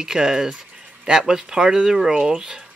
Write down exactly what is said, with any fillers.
because that was part of the rules.